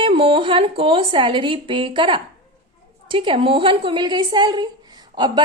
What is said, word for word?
मोहन को सैलरी पे करा, ठीक है, मोहन को मिल गई सैलरी और